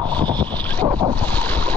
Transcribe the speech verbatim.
(no speech)